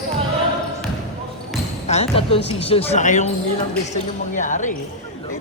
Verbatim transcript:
Ano, tatlong seasons na kayong yun ang gusto nyo mangyari.